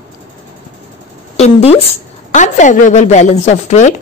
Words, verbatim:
In this unfavorable balance of trade,